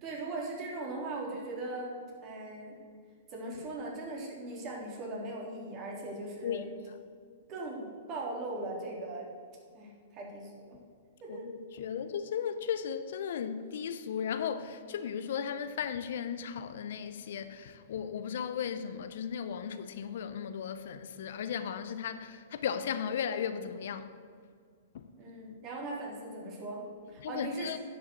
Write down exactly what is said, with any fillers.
对，如果是这种的话，我就觉得，哎，怎么说呢？真的是你像你说的没有意义，而且就是更暴露了这个，哎，太低俗了。我觉得这真的确实真的很低俗。然后就比如说他们饭圈炒的那些，我我不知道为什么，就是那个王楚钦会有那么多的粉丝，而且好像是他他表现好像越来越不怎么样。嗯，然后他粉丝怎么说？他粉丝、哦、